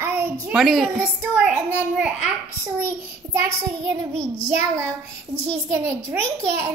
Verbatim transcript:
I drew it you... from the store, and then we're actually, it's actually going to be Jell-O, and she's going to drink it. And